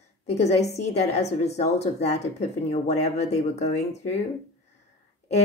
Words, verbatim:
because I see that as a result of that epiphany or whatever they were going through,